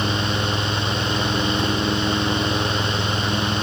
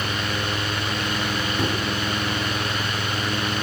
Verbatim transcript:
(no speech)